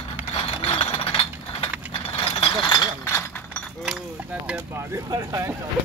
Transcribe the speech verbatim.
Ừ, ta đẹp bảo đi vào đây.